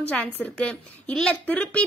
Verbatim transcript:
Chance இருக்கு. இல்ல திருப்பி